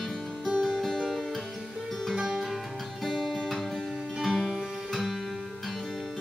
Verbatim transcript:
(no speech)